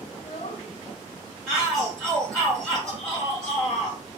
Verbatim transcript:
Ow! Ow! Ow! Ow! Ow!